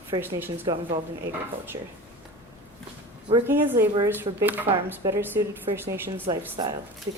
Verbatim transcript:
First Nations got involved in agriculture. Working as laborers for big farms better suited First Nations lifestyle because